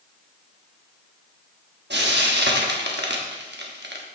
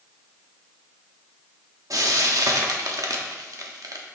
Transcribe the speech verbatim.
(no speech)